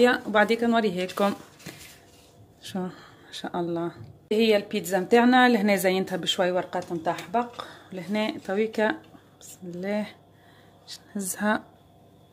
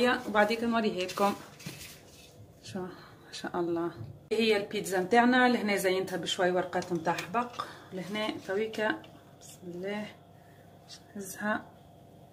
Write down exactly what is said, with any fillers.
وبعدين كنوري هيكم شو ان شاء الله. هي البيتزا متاعنا لهنا زينتها بشوي ورقات متاع حبق. لهنا تويكا بسم الله باش نهزها